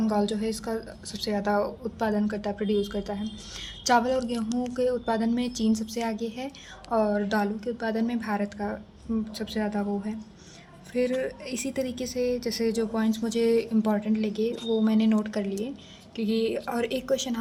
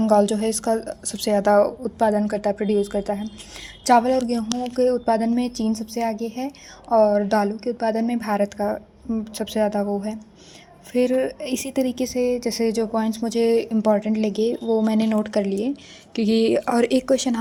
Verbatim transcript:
बंगाल जो है इसका सबसे ज़्यादा उत्पादन करता है, प्रोड्यूस करता है। चावल और गेहूँ के उत्पादन में चीन सबसे आगे है और दालों के उत्पादन में भारत का सबसे ज़्यादा वो है। फिर इसी तरीके से जैसे जो पॉइंट्स मुझे इम्पॉर्टेंट लगे वो मैंने नोट कर लिए, क्योंकि और एक क्वेश्चन